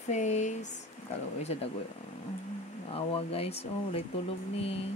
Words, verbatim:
face. Kalau isa dagoy. Awa guys, oh, lay tulog ni.